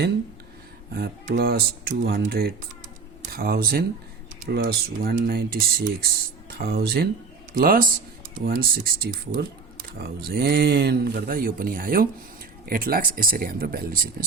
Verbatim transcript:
uh, plus two hundred thousand plus one hundred ninety-six thousand plus one hundred sixty-four thousand गर्दा यो पनि आयो eight lakhs यसरी हाम्रो भ्यालु सिक्वेन्स